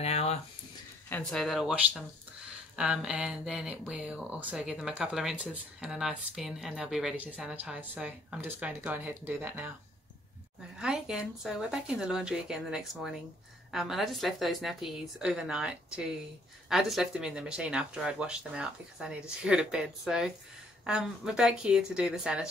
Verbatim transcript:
an hour, and so that'll wash them. Um, and then it will also give them a couple of rinses and a nice spin, and they'll be ready to sanitize. So I'm just going to go ahead and do that now. Hi again. So we're back in the laundry again the next morning, um, and I just left those nappies overnight to, I just left them in the machine after I'd washed them out because I needed to go to bed. So um, we're back here to do the sanitize.